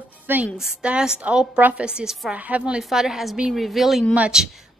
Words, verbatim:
things. That's all prophecies for our Heavenly Father has been revealing much.